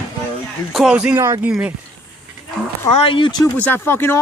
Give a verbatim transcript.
Uh, Closing argument. Alright, YouTube, was that fucking awesome?